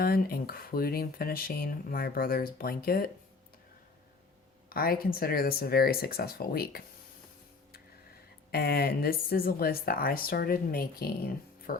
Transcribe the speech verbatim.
done, including finishing my brother's blanket, I consider this a very successful week. And this is a list that I started making for